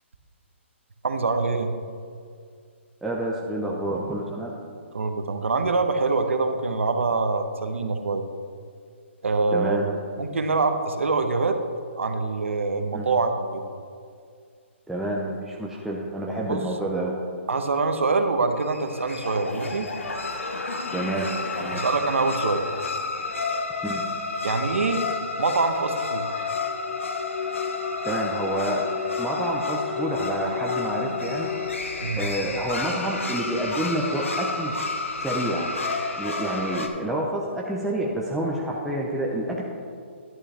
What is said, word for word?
حمزة عامل ايه؟ ايه يا باسل، ايه الاخبار؟ كله تمام؟ كله تمام. كان عندي لعبة حلوة كده ممكن نلعبها تسلينا شوية. آه تمام. ممكن نلعب أسئلة وإجابات عن ال- مم. المطاعم وكده. تمام، مفيش مشكله، انا بحب الموضوع بص، ده قوي. هسأل أنا سؤال وبعد كده أنت تسألني سؤال، ماشي؟ تمام تمام. هسألك أنا أول سؤال. مم. يعني إيه مطعم فاست فود؟ تمام. هو مطعم فاست فود على حد ما عرفت يعني. آه هو المطعم اللي بيقدم لك اكل سريع. يعني اللي هو فاست اكل سريع، بس هو مش حرفيا كده الاكل